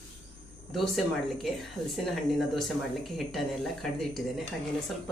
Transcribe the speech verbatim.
ದೋಸೆ ಮಾಡಲಿಕ್ಕೆ ಹಲಸಿನ ಹಣ್ಣಿನ ದೋಸೆ ಮಾಡಲಿಕ್ಕೆ ಹಿಟ್ಟನ್ನೆಲ್ಲ ಕಡ್ದಿಟ್ಟಿದ್ದೇನೆ. ಹಾಗೆಯೇ ಸ್ವಲ್ಪ